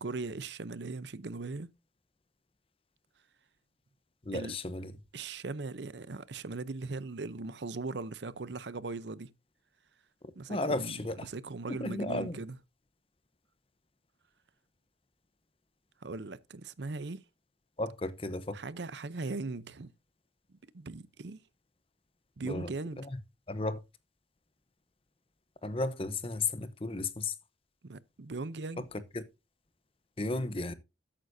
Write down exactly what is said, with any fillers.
كوريا الشمالية مش الجنوبية. لا، ال... الشمالية. الشمالية. الشمالية دي اللي هي المحظورة اللي فيها كل حاجة بايظة دي. ما اعرفش ماسكهم بقى. ماسكهم راجل مجنون كده. هقول لك كان اسمها ايه. فكر كده، فكر. حاجة حاجة يانج. بي بي- ايه. بيونج آه، يانج. قربت. قربت، بس انا هستناك تقول الاسم الصح. ما- بيونج يانج. فكر كده. يونج يعني.